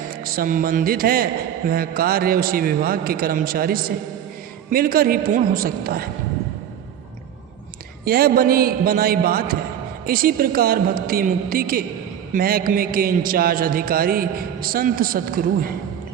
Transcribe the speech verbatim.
संबंधित है वह कार्य उसी विभाग के कर्मचारी से मिलकर ही पूर्ण हो सकता है। यह बनी बनाई बात है। इसी प्रकार भक्ति मुक्ति के महकमे के इंचार्ज अधिकारी संत सतगुरु हैं।